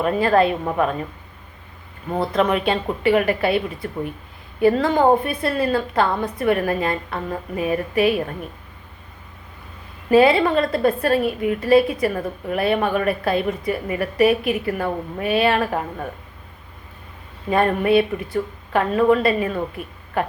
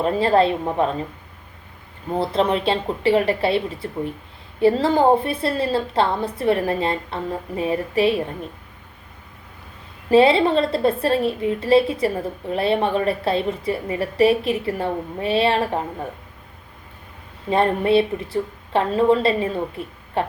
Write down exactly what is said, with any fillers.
കുറഞ്ഞതായി ഉമ്മ പറഞ്ഞു. മൂത്രമൊഴിക്കാൻ കുട്ടികളുടെ കൈ പിടിച്ചു പോയി. എന്നും ഓഫീസിൽ നിന്നും താമസിച്ചു വരുന്ന ഞാൻ അന്ന് നേരത്തെ ഇറങ്ങി. നേര്യമംഗലത്ത് ബസ്സിറങ്ങി വീട്ടിലേക്ക് ചെന്നതും ഇളയ മകളുടെ കൈ പിടിച്ച് നിലത്തേക്കിരിക്കുന്ന ഉമ്മയെയാണ് കാണുന്നത്. ഞാൻ ഉമ്മയെ പിടിച്ചു. കണ്ണുകൊണ്ട് എന്നെ നോക്കി.